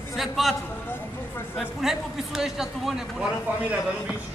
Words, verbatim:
Set patru. Păi pune-i pe pisurile ăștia tu, mă, nebune. Oară familia, dar nu vin și